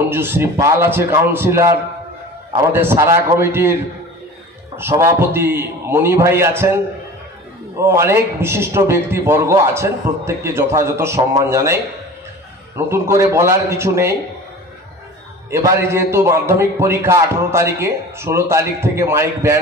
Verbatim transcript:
মঞ্জুশ্রী পাল আছে কাউন্সিলর, আমাদের সারা কমিটির সভাপতি মনি ভাই আছেন ও অনেক বিশিষ্ট ব্যক্তিবর্গ আছেন, প্রত্যেককে যথাযথ সম্মান জানাই। নতুন করে বলার কিছু নেই। এবারে যেহেতু মাধ্যমিক পরীক্ষা আঠারো তারিখে, ষোলো তারিখ থেকে মাইক ব্যান্ড